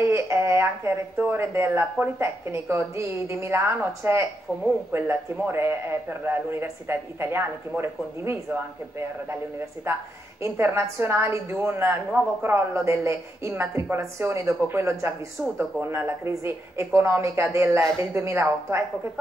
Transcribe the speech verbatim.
È anche rettore del Politecnico di, di Milano. C'è comunque il timore eh, per l'università italiana, timore condiviso anche per, dalle università internazionali, di un nuovo crollo delle immatricolazioni dopo quello già vissuto con la crisi economica del, del duemilaotto. Ecco, che